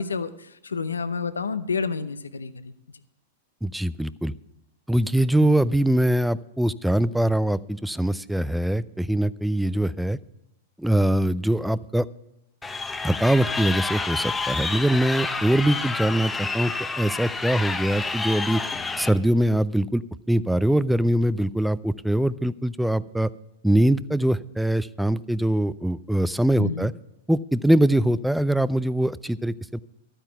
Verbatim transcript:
से वो शुरू हुई हैं, अब मैं बताऊँ डेढ़ महीने से करीब-करीब। जी। जी, बिल्कुल। तो ये जो अभी मैं आपको जान पा रहा हूँ आपकी जो समस्या है, कहीं न कहीं ये जो है अ, जो आपका थकावट की वजह से हो सकता है। मगर मैं और भी कुछ जानना चाहता हूँ कि ऐसा क्या हो गया कि जो अभी सर्दियों में आप बिल्कुल उठ नहीं पा रहे हो और गर्मियों में बिल्कुल आप उठ रहे हो और बिल्कुल जो आपका नींद का जो है शाम के जो अ, अ, समय हुँ, होता है, वो कितने बजे होता है? अगर आप मुझे वो अच्छी तरीके से